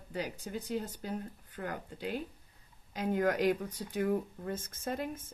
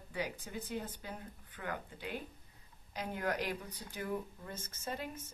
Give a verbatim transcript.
the activity has been throughout the day, and you are able to do risk settings